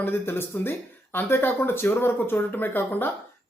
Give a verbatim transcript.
అనేది తెలుస్తుంది. అంతేకాకుండా చివరి వరకు చూడటమే కాకుండా